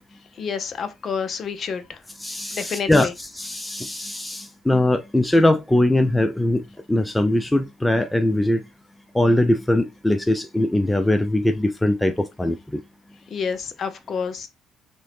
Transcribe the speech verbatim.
Yes, of course, we should. Yeah. Definitely. Now, instead of going and having uh, some, we should try and visit all the different places in India where we get different type of pani puri. Yes, of course.